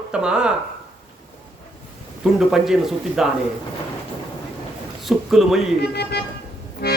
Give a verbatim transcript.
ಉತ್ತಮ ತುಂಡು ಪಂಜೆಯನ್ನು ಸುತ್ತಿದ್ದಾನೆ. ಸುಕ್ಕಲು ಮೈ